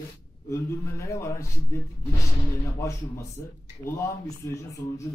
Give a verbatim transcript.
öldürmelere varan şiddet girişimlerine başvurması olağan bir sürecin sonucu